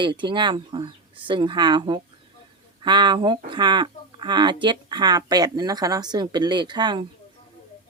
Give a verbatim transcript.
เลขที่งามซึ่งห้าหกห้าหกห้าห้าเจ็ดห้าแปดนี่นะคะเนาะซึ่งเป็นเลขทาง